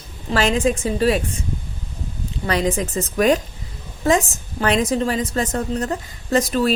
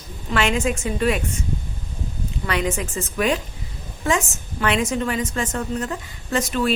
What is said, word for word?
minus x into x minus x square plus minus into minus plus అవుతుంది కదా plus two